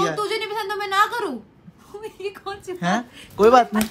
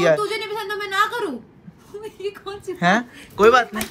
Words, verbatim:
तुझे नहीं पसंद तो मैं ना करूँ। ये कौन सी है? कोई बात नहीं।